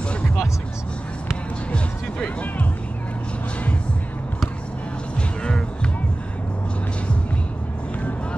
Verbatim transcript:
Classics. Two, three.